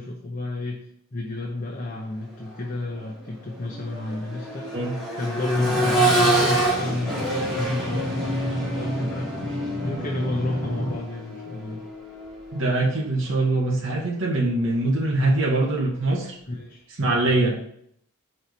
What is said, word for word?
باشوفه بقى إيه، فيديوهات بقى على النت وكده، على التيك توك مثلًا وعلى الإنستا، حلو. كانت برضه ممكن نبقى نروحها مع بعض يعني إن شاء الله. ده اكيد ان شاء الله. بس عارف انت من من المدن الهاديه برضه اللي في مصر، ماشي. اسماعيليه.